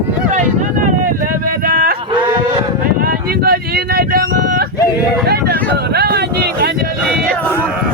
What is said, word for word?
Hãy subscribe cho kênh Ghiền Mì Gõ để không bỏ lỡ những video hấp dẫn.